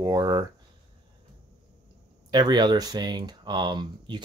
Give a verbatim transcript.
or every other thing. Um, you